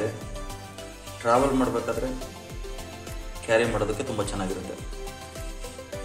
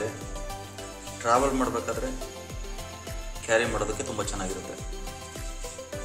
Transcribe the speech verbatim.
Travel ಮಾಡಬೇಕಾದ್ರೆ carry ಮಾಡೋದಕ್ಕೆ ತುಂಬ ಚೆನ್ನಾಗಿರುತ್ತೆ.